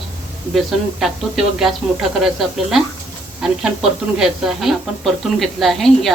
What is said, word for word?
बेसन टाकतो तेव्हा गॅस मोठा करायचा आपल्याला आणि छान परतून घ्यायचं आहे. आपण परतून घेतलं आहे. या